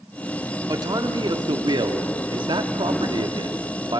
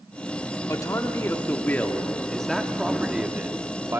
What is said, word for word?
Autonomy of the will, is that property of his? By